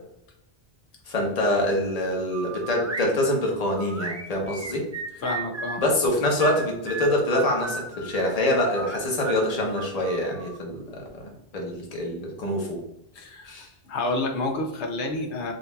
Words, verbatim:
فانت ال... ال... بت- بتلتزم بالقوانين، يعني فاهم قصدي. فاهمك اه. بس وفي نفس الوقت بت- بتقدر تدافع عن نفسك في الشارع، فهي لا حاسسها رياضة شاملة شوية يعني في ال... في ال... ال- الكونغ فو. هقول لك موقف خلاني